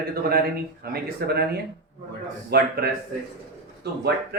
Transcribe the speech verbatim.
तो बना रही नहीं, हमें किससे बनानी है? वर्डप्रेस से। तो वर्डप्रेस